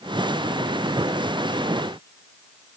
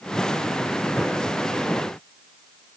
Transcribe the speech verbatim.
(no speech)